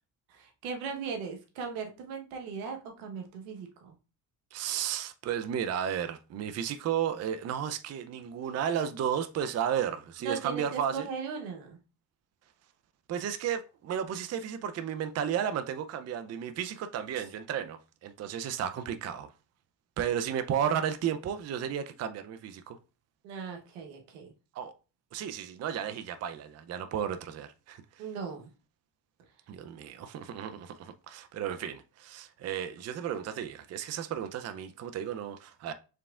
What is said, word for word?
¿Qué prefieres? ¿Cambiar tu mentalidad o cambiar tu físico? Pues mira, a ver, mi físico, eh, no, es que ninguna de las dos, pues a ver, si es No, tienes cambiar que fácil. escoger una. Pues es que me lo pusiste difícil porque mi mentalidad la mantengo cambiando y mi físico también, yo entreno. Entonces estaba complicado. Pero si me puedo ahorrar el tiempo, yo sería que cambiar mi físico. Ah, ok, ok. Oh, sí, sí, sí, no, ya elegí, ya baila, ya, ya no puedo retroceder. No. Dios mío. Pero en fin, eh, yo te pregunto a ti, es que esas preguntas a mí, como te digo, no. A ver.